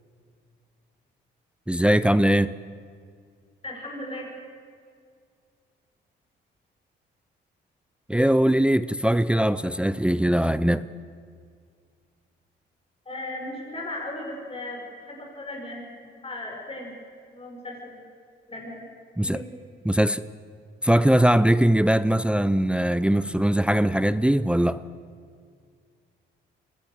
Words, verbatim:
ازيك عاملة ايه؟ الحمد لله. ايه قولي لي بتتفرجي كده على مسلسلات ايه كده أجنبي؟ آه مش متابعة قوي بس آه بحب اتفرج يعني على فريندز اللي هو مسلسل الأجنبي مس- انجليزي. مسلسل اتفرجت مثلا على بريكنج باد مثلا جيم اوف ثرونز حاجة من الحاجات دي ولا لأ؟